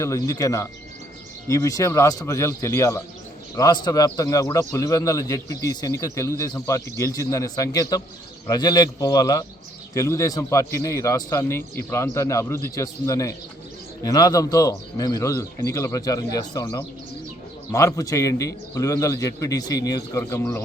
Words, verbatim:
ఇందుకైనా ఈ విషయం రాష్ట్ర ప్రజలకు తెలియాలా. రాష్ట్ర వ్యాప్తంగా కూడా పులివెందుల జెడ్పీటీసీ ఎన్నిక తెలుగుదేశం పార్టీ గెలిచిందనే సంకేతం ప్రజలేకపోవాలా. తెలుగుదేశం పార్టీనే ఈ రాష్ట్రాన్ని ఈ ప్రాంతాన్ని అభివృద్ధి చేస్తుందనే నినాదంతో మేము ఈరోజు ఎన్నికల ప్రచారం చేస్తూ ఉన్నాం. మార్పు చేయండి. పులివెందుల జెడ్పీటీసీ నియోజకవర్గంలో